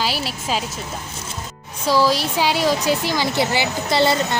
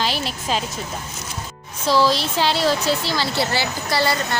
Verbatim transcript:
Next sari చూద్దాం. So ఈ శారీ వచ్చేసి మనకి రెడ్ కలర్